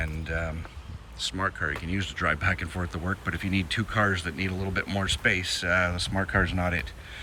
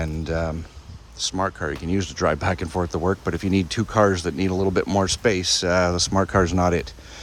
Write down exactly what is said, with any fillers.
and um, smart car you can use to drive back and forth to work. But if you need two cars that need a little bit more space, uh, the smart car is not it.